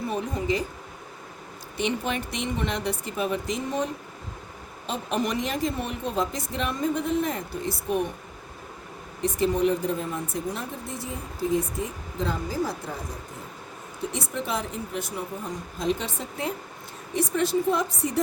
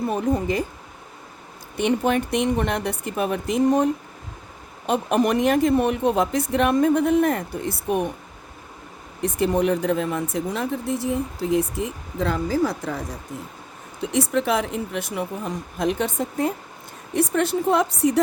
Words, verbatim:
मोल होंगे तीन पॉइंट तीन गुना दस की पावर तीन मोल। अब अमोनिया के मोल को वापस ग्राम में बदलना है तो इसको इसके मोलर द्रव्यमान से गुणा कर दीजिए तो ये इसके ग्राम में मात्रा आ जाती है। तो इस प्रकार इन प्रश्नों को हम हल कर सकते हैं। इस प्रश्न को आप सीधा